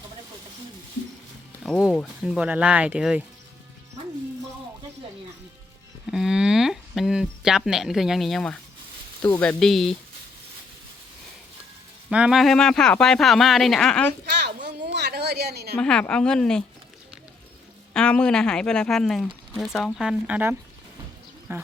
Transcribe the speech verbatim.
ก็ไม่ได้เปิดกระชื่นโอ้มันบละลายเด้อเฮ้ยมันบ่ออกแค่เชือกนี่นะอืมมันจับแหนนคือยังนี่ยังวะตู้แบบดีมามาเฮ้ยมาเผาไปเผามาได้เนี่ยอ่ะอ่ะเผามืองูอ่ะเด้อเดียวนี่นะมาหาบเอาเงินนี่เอามือน่ะหายไปละพันหนึ่งเหลือสองพันเอาดำ